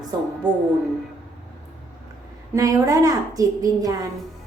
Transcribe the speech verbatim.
สมบูรณ์ในระดับจิตวิญญาณ